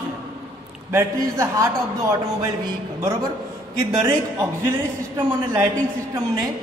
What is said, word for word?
છે. Battery is the heart of the automobile vehicle. બરોબર કે દરેક ઓક્ઝિલરી સિસ્ટમ અને લાઇટિંગ સિસ્ટમને